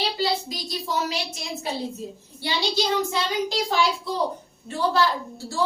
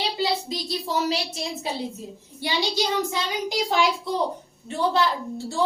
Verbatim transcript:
ए plus B की form में change कर लीजिए, यानी कि हम सेवेंटी फाइव को दो बार दो